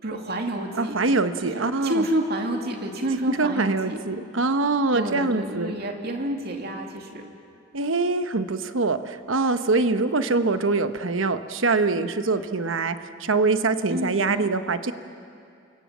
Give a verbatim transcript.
不是环游啊，记。环游记，青哦。春环游记，对，青春青春环游记，环游记。哦，这对对，就是样子。也也很解压，其实。诶，很不错。哦，所以如果生活中有朋友需要用影视作品来稍微消遣一下压力的话，这